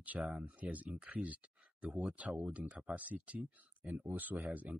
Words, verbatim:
which um, has increased the water holding capacity and also has increased